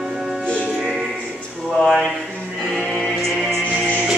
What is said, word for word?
shaped like me.